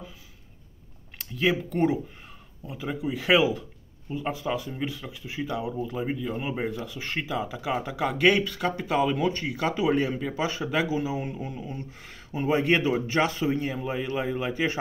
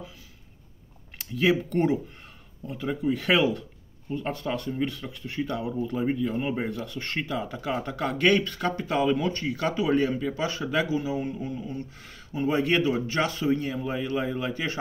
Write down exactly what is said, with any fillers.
jebkuru, ot, reku, hell, atstāsim virsrakstu šitā, varbūt, lai video nobeidzās uz šitā, tā kā, tā kā geips kapitāli močī katoļiem pie paša deguna un, un, un, un vajag iedot džasu viņiem, lai, lai, lai tiešām